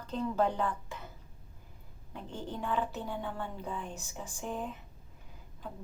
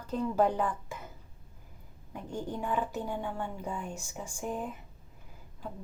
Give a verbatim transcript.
aking balat. Nag-iinarte na naman guys kasi